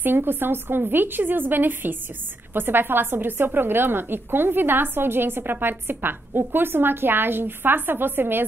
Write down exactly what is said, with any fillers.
cinco são os convites e os benefícios. Você vai falar sobre o seu programa e convidar a sua audiência para participar. O curso Maquiagem Faça Você Mesmo